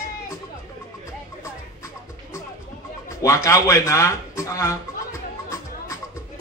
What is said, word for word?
Waka wena.